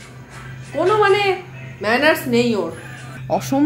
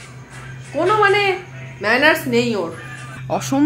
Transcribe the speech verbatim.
কোনো মানে ম্যানার্স নেই ওর। অসম